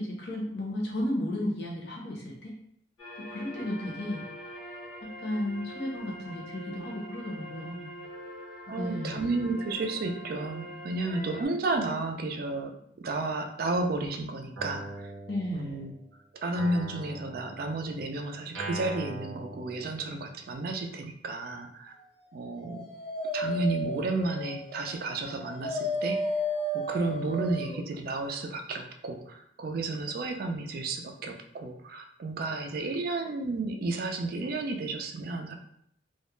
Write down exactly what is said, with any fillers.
이제 그런 뭔가 저는 모르는 이야기를 하고 있을 때 또 그럴 때도 되게 약간 소외감 같은 게 들기도 하고 그러더라고요. 어 네. 당연히 드실 수 있죠. 왜냐하면 또 혼자 나와 계셔 나와 나와 버리신 거니까. 네. 음 다섯 명 중에서 나 나머지 네 명은 사실 그 자리에 있는 거고 예전처럼 같이 만나실 테니까 어 당연히 뭐 오랜만에 다시 가셔서 만났을 때 뭐 그런 모르는 얘기들이 나올 수밖에 없고 거기서는 소외감이 들 수밖에 없고 뭔가 이제 일 년 이사하신 지 일 년이 되셨으면